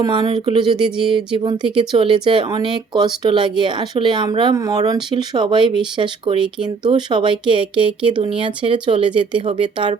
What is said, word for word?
মানুষগুলো যদি জীবন থেকে চলে যায় অনেক কষ্ট লাগে। আসলে আমরা মরণশীল সবাই বিশ্বাস করি, কিন্তু সবাইকে একে একে দুনিয়া ছেড়ে চলে যেতে হবে, তার